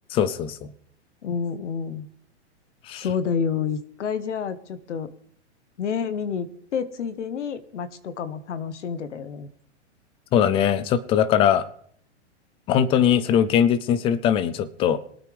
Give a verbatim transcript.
そうそうそう。うんうん。そうだよ。一回じゃあ、ちょっと、ね、見に行って、ついでに街とかも楽しんでだよね。そうだね。ちょっとだから、本当にそれを現実にするためにちょっと、